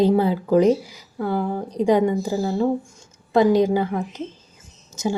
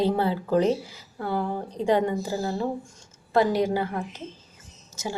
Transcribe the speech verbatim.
Fry ಮಾಡ್ಕೊಳ್ಳಿ. ಇದಾದ ನಂತರ ನಾನು ಪನ್ನೀರನ್ನ ಹಾಕಿ